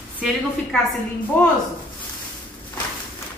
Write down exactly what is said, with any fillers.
Se ele não ficasse limboso,